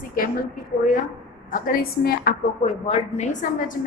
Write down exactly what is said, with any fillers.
Camel की पोया। अगर इसमें आपको कोई वर्ड नहीं समझ में